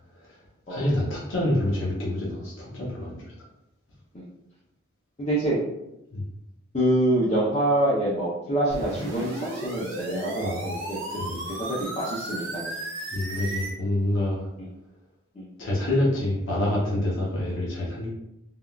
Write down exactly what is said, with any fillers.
사실 다 탑장을 별로 재밌게 보지 않았어. 탑장 별로 안 좋아했다. 음. 근데 이제 음. 그 영화의 뭐 플롯이나 줄거리 자체는 제외하더라도 이제 그 대사들이 맛있으니까는 음, 그래서 뭔가 음, 음. 잘 살렸지. 만화 같은 대사가 애를 잘 살린